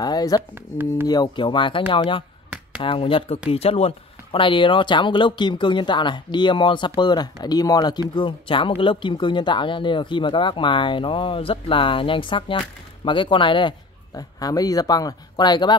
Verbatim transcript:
Đấy, rất nhiều kiểu mài khác nhau nhá. Hàng của Nhật cực kỳ chất luôn. Con này thì nó trám một cái lớp kim cương nhân tạo này, Diamond Shaper này. Đấy, Diamond là kim cương, trám một cái lớp kim cương nhân tạo nhá, nên là khi mà các bác mài nó rất là nhanh sắc nhá. Mà cái con này đây, đây hàng Made in Japan này. Con này các bác